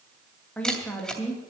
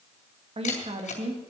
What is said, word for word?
Are you proud of me?